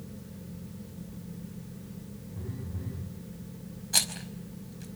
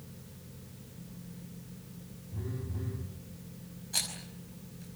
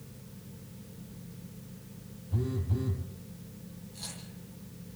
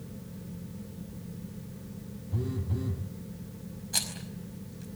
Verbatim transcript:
(no speech)